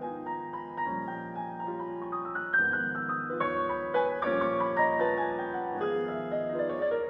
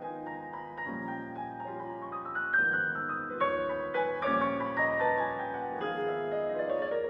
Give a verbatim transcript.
(no speech)